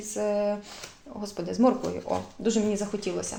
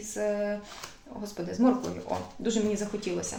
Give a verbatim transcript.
з, господи, з морквою. О, дуже мені захотілося.